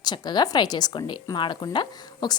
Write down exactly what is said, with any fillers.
చక్కగా ఫ్రై చేసుకోండి, మాడకుండా ఒకసారి